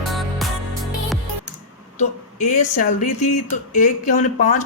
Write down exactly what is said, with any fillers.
तो ए सैलरी थी, तो एक के हमने पाँच